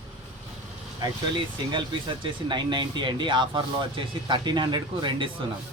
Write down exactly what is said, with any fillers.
Actually single piece వచ్చేసి nine ninety అండి, ఆఫర్లో వచ్చేసి థర్టీన్ హండ్రెడ్కు రెండు ఇస్తున్నాం.